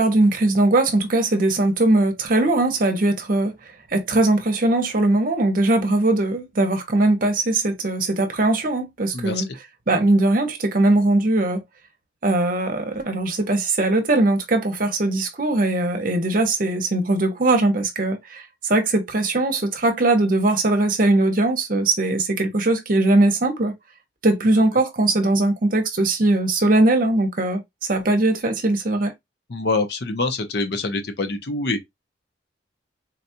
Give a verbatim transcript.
d'une crise d'angoisse. En tout cas, c'est des symptômes, heu, très lourds, hein. Ça a dû être, heu, être très impressionnant sur le moment. Donc déjà bravo de d'avoir quand même passé cette, heu, cette appréhension, hein, parce que, Merci. bah, mine de rien, tu t'es quand même rendu, heu heu, alors je sais pas si c'est à l'hôtel, mais en tout cas pour faire ce discours et heu et déjà c'est c'est une preuve de courage, hein, parce que c'est vrai que cette pression, ce trac-là de devoir s'adresser à une audience, heu, c'est c'est quelque chose qui est jamais simple. Peut-être plus encore quand c'est dans un contexte aussi, heu, solennel, hein, donc heu, ça a pas dû être facile, c'est vrai. Bah, absolument, c'était bah, ça l'était pas du tout et